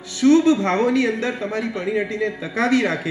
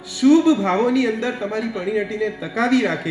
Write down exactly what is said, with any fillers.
શુભ ભાવોની અંદર તમારી પરિણતિને ટકાવી રાખે